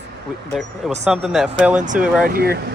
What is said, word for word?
We, there, it was something that fell into it right here.